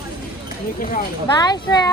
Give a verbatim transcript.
Bye, Shreya.